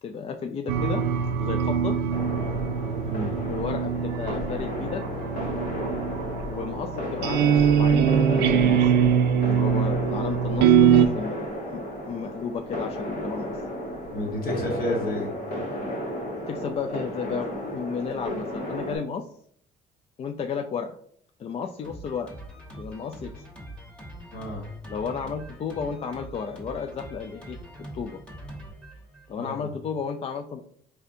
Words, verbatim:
تبقى قافل ايدك كده زي قبضه، والورقه بتبقى فارد ايدك، والمقص بتبقى هو علامه النصب مقلوبه كده عشان تبقى مقص. دي تكسب فيها ازاي؟ تكسب بقى فيها ازاي بقى؟ بنلعب مثلا انا جالي مقص وانت جالك ورقه، المقص يقص الورقه يبقى المقص يكسب. اه لو انا عملت طوبه وانت عملت ورقه، الورقه اتزحلق الايه؟ الطوبه. لو انا عملت طوبه وانت عملت